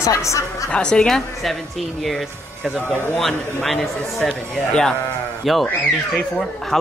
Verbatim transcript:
How, say it again? seventeen years because of the one minus is seven. Yeah. Yeah. Yo. What did you pay for? How